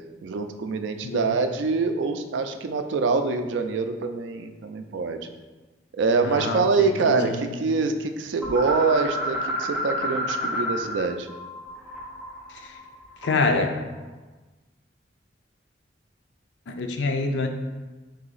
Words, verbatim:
junto com uma identidade, ou s acho que natural do Rio de Janeiro também também pode. Eh, mas Ah, fala aí, cara, entendi. que que que que você gosta, que que você tá querendo descobrir da cidade? Cara, eu tinha ido an